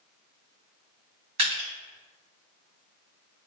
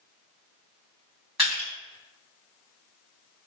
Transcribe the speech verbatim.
(no speech)